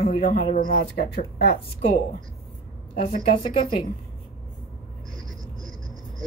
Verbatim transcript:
We don't have a mascot at school. That's a, that's a good thing.